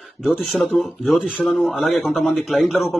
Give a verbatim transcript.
జ్యోతిష్యులతో జ్యోతిష్యులను అలాగే కొంతమంది క్లయింట్ల రూపంలో